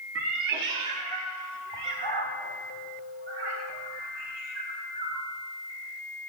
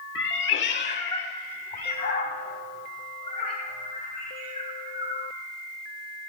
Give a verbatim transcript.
(no speech)